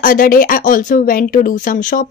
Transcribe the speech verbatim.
other day I also went to do some shopping.